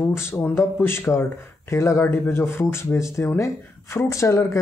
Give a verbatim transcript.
Fruits on the push cart, ठेला गाड़ी पे जो फ्रूट्स बेचते हैं उन्हें फ्रूट सेलर कहते हैं।